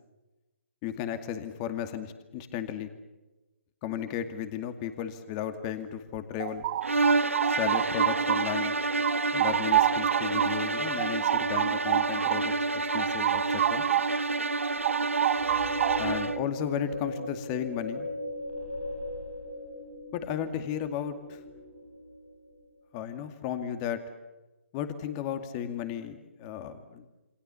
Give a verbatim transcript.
You can access information inst- instantly, communicate with you know peoples without paying to for travel, sell your products online, learn new skills through videos, you know, manage your bank account and projects expenses, et cetera. And also when it comes to the saving money, but I want to hear about uh, you know from you that what to think about saving money uh,